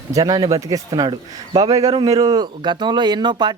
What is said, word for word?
జనాన్ని బతికిస్తున్నాడు. బాబాయ్ గారు, మీరు గతంలో ఎన్నో పార్టీ